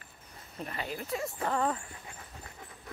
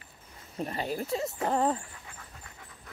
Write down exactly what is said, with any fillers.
Nej, vi är tysta.